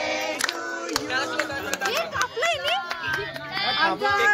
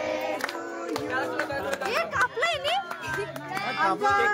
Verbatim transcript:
Ini?